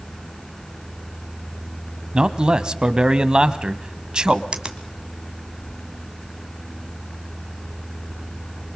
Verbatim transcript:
Not less barbarian laughter. Choke.